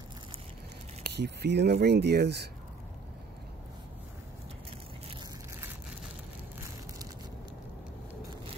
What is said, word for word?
Keep feeding the reindeers.